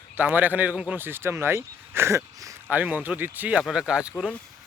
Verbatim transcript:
তো আমার এখানে এরকম কোনো সিস্টেম নাই। আমি মন্ত্র দিচ্ছি, আপনারা কাজ করুন।